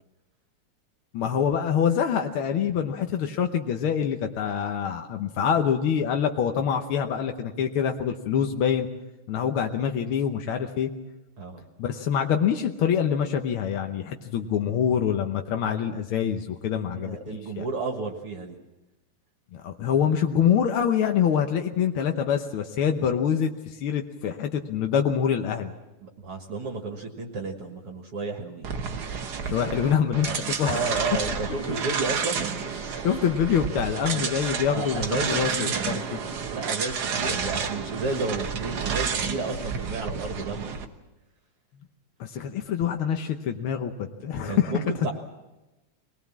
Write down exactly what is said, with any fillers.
ما هو بقى هو زهق تقريبا، وحته الشرط الجزائي اللي كانت ع- في عقده دي قال لك هو طمع فيها بقى، قال لك انا كده كده هاخد الفلوس، باين انا هوجع دماغي ليه ومش عارف ايه. اه. بس ما عجبنيش الطريقه اللي مشى بيها، يعني حته الجمهور ولما اترمى عليه الازايز وكده ما هي عجبتنيش يعني. الجمهور افور فيها دي. هو مش الجمهور قوي يعني، هو هتلاقي اتنين تلاته بس بس هي اتبروزت في سيره في حته انه ده جمهور الاهلي. ما اصل هم ما كانوش اتنين تلاتة، هم كانوا شوية حلوين. شويه حلوين عمالين يحتفلوا. اه اه، انت شفت الفيديو اصلا؟ شفت الفيديو بتاع الامن جاي لا بياخده من لغايه ازاز راسه كتير، وبتاع كده. لا ازاز كتير يعني، مش ازازة ولا اتنين، ازاز كتير اصلا مرمية على الارض جنبه. بس كانت افرض واحده نشت في دماغه كانت. كانت ممكن تع-